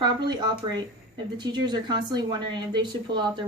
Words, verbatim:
properly operate if the teachers are constantly wondering if they should pull out their